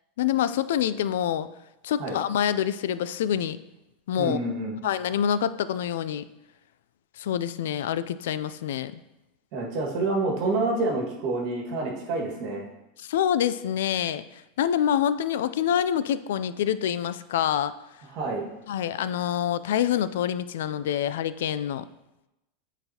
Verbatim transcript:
なんでまあ外にいても、ちょっはい。と雨宿りすればすぐに、うんうもう、んはい、何もなかったかのように、そうですね、歩けちゃいますね。うん。いや、じゃあ、それはもう東南アジアの気候にかなり近いですね。そうですね。なんでまあ本当に沖縄にも結構似てると言いますか、はい。はい、あのー台風の通り道なので、ハリケーンの。